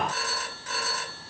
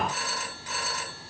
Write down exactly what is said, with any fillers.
(no speech)